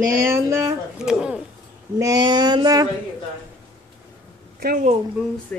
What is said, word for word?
Nana. Nana. Come on, Boosie.